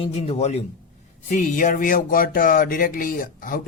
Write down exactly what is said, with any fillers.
Changing the volume. See, here we have got uh, directly how to